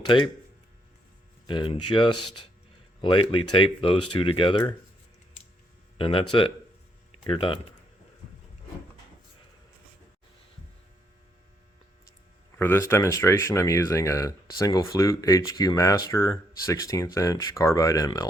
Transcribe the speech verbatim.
tape and just lightly tape those two together, and that's it. You're done. For this demonstration, I'm using a single flute H Q Master sixteenth inch carbide end mill.